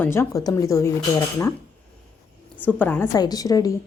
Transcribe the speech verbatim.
கொஞ்சம் கொத்தமல்லி தூவி விட்டு இறக்குனா சூப்பரான சைட் டிஷ் ரெடி.